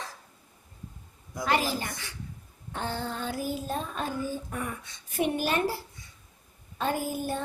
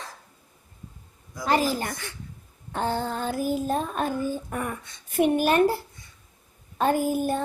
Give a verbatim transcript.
അറിയില്ല അറിയില്ല അറി ആ ഫിൻലാൻഡ് അറിയില്ല.